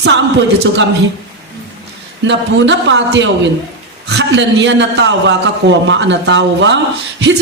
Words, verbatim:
sampoi te chu kam hi na pu na pa te win khatlan ya na tawa ka ko ma ana tawa